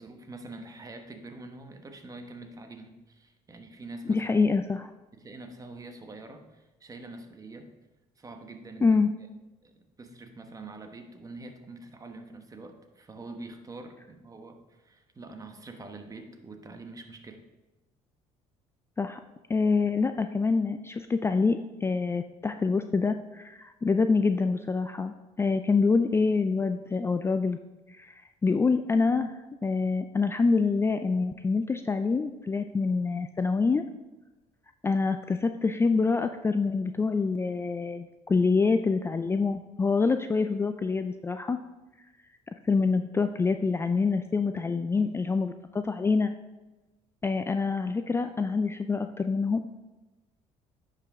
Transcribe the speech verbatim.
ظروف مثلًا الحياة بتجبره إن هو ما يقدرش إن هو يكمّل تعليمه، يعني في ناس دي مثلًا حقيقة صح. بتلاقي نفسها وهي صغيرة شايلة مسؤولية، صعب جدًا إن هي إمم. تصرف مثلًا على بيت وإن هي تكون بتتعلم في نفس الوقت، فهو بيختار إن هو لأ أنا هاصرف على البيت والتعليم مش مشكلة. صح. آآ لأ كمان شُفت تعليق آآ تحت البوست ده جذبني جدًا بصراحة، آآ كان بيقول إيه الواد أو الراجل، بيقول أنا آآ أنا الحمد لله إني ما كمّلتش تعليم، طلعت من ثانوية، أنا اكتسبت خبرة أكتر من بتوع ال الكليات اللي اتعلموا، هو غلط شوية في بتوع الكليات بصراحة، أكتر من بتوع الكليات اللي عاملين نفسهم متعلمين، اللي هم بيتنططوا علينا، آآ أنا على فكرة أنا عندي خبرة أكتر منهم.